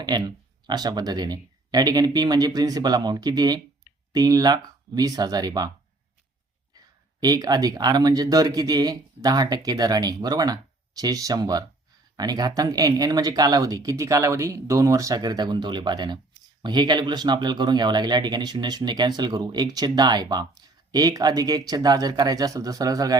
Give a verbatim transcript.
N अशा पद्धतीने. या ठिकाणी पी म्हणजे प्रिन्सिपल अमाऊंट किती आहे, तीन लाख वीस हजार आहे. पहा एक अधिक आर म्हणजे दर किती आहे, दहा टक्के दराने, बरोबर ना, छेद शंभर. आणि घातांक एन, एन म्हणजे कालावधी, किती कालावधी, दोन वर्षाकरिता गुंतवले पहा त्यानं. मग हे कॅल्क्युलेशन आपल्याला करून घ्यावं लागेल. या ठिकाणी शून्य शून्य कॅन्सल करू, एक छेद दहा आहे. पहा एक अधिक एक छेद दहा जर करायचं असेल तर सरळ सरळ